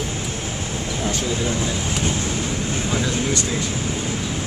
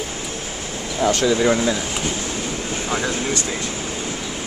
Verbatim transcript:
I'll show you the video in a minute. Oh, there's a news station.